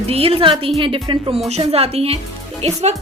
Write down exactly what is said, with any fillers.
Deals आती हैं, different promotions आती हैं। इस वक्त